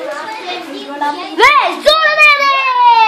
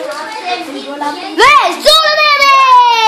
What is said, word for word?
Vai, solo neve!